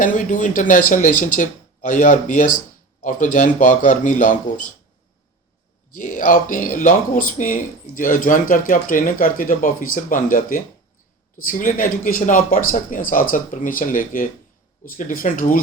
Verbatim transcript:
and we do international relationship I R B S after join पाक army long course. ये आपने long course में join करके आप ट्रेनिंग करके जब ऑफिसर बन जाते हैं तो सिविलियन एजुकेशन आप पढ़ सकते हैं साथ साथ परमिशन लेके, उसके डिफरेंट रूल्स